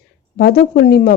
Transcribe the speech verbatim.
भादो पूर्णिमा